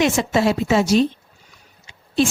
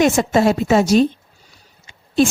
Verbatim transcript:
दे सकता है पिताजी?